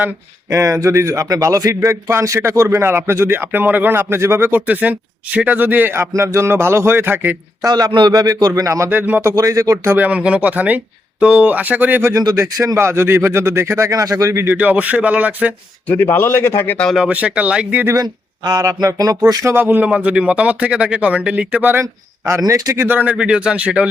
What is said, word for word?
যদি আপনি ভালো ফিডব্যাক পান সেটা করবেন, আর আপনি যদি আপনি মনে করেন আপনি যেভাবে করতেছেন সেটা যদি আপনার জন্য ভালো হয়ে থাকে তাহলে আপনি ওইভাবে করবেন। আমাদের মতো করেই যে করতে হবে এমন কোনো কথা নেই। তো আশা করি এই পর্যন্ত দেখছেন, বা যদি এই পর্যন্ত দেখে থাকেন আশা করি ভিডিওটি অবশ্যই ভালো লাগছে। যদি ভালো লেগে থাকে তাহলে অবশ্যই একটা লাইক দিয়ে দিবেন, আর আপনার কোনো প্রশ্ন বা মূল্যবান যদি মতামত থেকে থাকে কমেন্টে লিখতে পারেন। আর নেক্সট কি ধরনের ভিডিও চান সেটাও